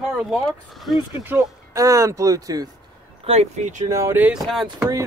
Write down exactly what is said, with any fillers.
Power locks, cruise control, and Bluetooth. Great feature nowadays, hands-free.